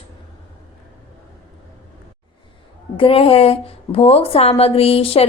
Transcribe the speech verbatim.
ग्रह भोग सामग्री